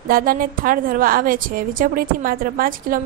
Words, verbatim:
દાદાને થાળ ધરવા આવે છે. વિજાપુરીથી માત્ર પાંચ કિલોમીટર